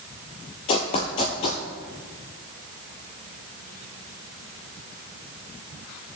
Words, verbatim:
(no speech)